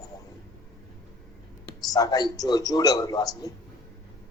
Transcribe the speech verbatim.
சாகா Joe Jude அவர்கள் வாசிங்க.